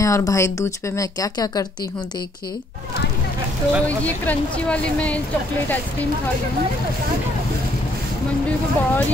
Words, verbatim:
और भाई दूज पे मैं क्या क्या करती हूँ देखिए। तो ये क्रंची वाली मैं चॉकलेट आइसक्रीम खा रही हूँ। मंडी को बहुत